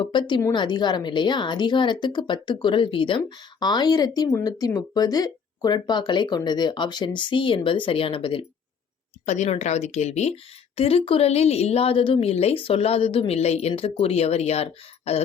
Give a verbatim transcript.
முப்பத்தி மூணு அதிகாரம் இல்லையா, அதிகாரத்துக்கு பத்து குறள் வீதம் ஆயிரத்தி முன்னூத்தி முப்பது குறட்பாக்களை கொண்டது. ஆப்ஷன் சி என்பது சரியான பதில். பதினொன்றாவது கேள்வி, திருக்குறளில் இல்லாததும் இல்லை சொல்லாததும் இல்லை என்று கூறியவர் யார்? அதாவது